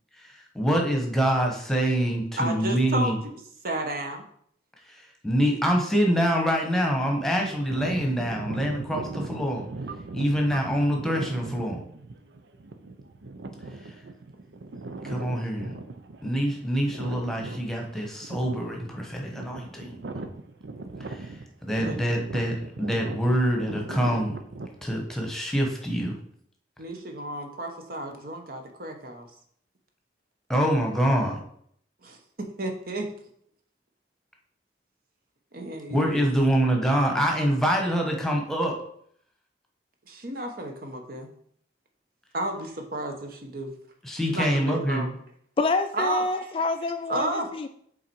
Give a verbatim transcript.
What is God saying to I just me? Told you, sit down. I'm sitting down right now. I'm actually laying down, laying across the floor, even now on the threshing floor. Come on here. Nisha look like she got this sobering prophetic anointing. That that that that word that'll come to, to shift you. Nisha gonna prophesy drunk out the crack house. Oh my God. Where is the woman of God? I invited her to come up. She not finna come up here. I'll be surprised if she do. She came up here. Blessings. Oh. How's everyone? Oh.